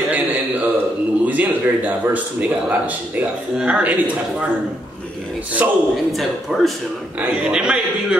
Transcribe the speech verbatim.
And, and uh, Louisiana is very diverse too. They got a lot of shit. They got food, any type of food. So any type of person. Like, yeah, they might be